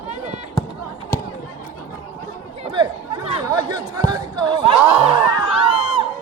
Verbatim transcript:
아, 얘 잘하니까.